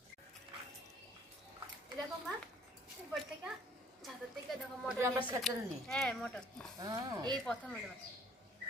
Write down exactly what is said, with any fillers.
দেখো মা উপর থেকে ছাদের থেকে দেখো মোটর আমরা সেটেল নি হ্যাঁ মোটর এই প্রথম হলো